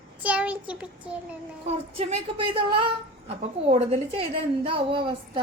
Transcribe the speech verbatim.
കുറച്ച് മേക്കപ്പ് ചെയ്തോളാം. അപ്പൊ കൂടുതൽ ചെയ്ത എന്താവും അവസ്ഥ?